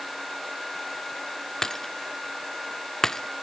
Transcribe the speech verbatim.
(no speech)